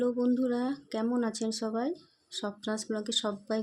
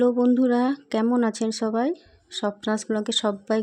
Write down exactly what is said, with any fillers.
Hello বন্ধুরা, কেমন আছেন সবাই? স্বপ্নাস ব্লগে সবাই